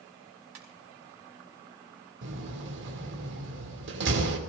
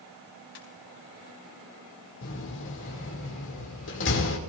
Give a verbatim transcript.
(no speech)